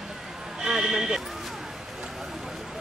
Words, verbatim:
అది మంది